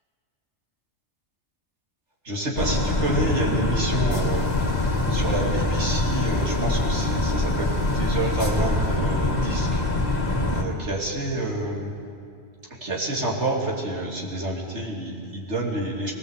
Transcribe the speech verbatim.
Je sais pas si tu connais, il y a une émission euh, sur la B B C, euh, je pense que c'est- ça s'appelle Desert Island euh, Disc, euh, qui est assez, euh, qui est assez sympa en fait. et, euh, C'est des invités, ils, ils donnent les, les